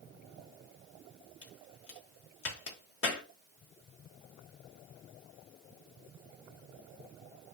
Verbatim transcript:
(no speech)